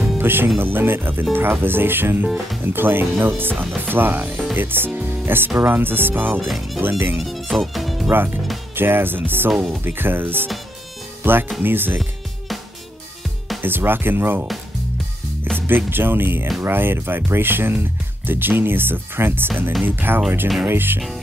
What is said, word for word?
pushing the limit of improvisation and playing notes on the fly. It's Esperanza Spalding, blending folk, rock, jazz, and soul, because black music is rock and roll. It's Big Joni and Riot Vibration, the genius of Prince and the new power generation.